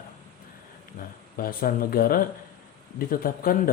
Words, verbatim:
Nah, bahasan negara ditetapkan